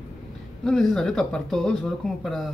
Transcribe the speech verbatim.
No es necesario tapar todo, solo como para